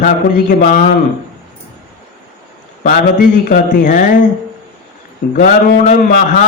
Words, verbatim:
ठाकुर जी के वाहन। पार्वती जी कहती हैं गरुण महा